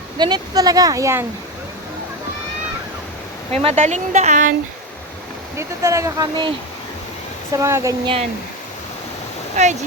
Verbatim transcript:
Ganito talaga, ayan. May madaling daan. Dito talaga kami sa mga ganyan. Ay,